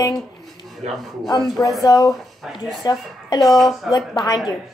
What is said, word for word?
Um, Brezzo, do stuff. Hello, look behind you.